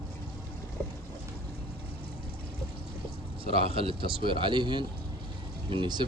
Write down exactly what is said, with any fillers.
صراحة خلي التصوير عليهن من يسب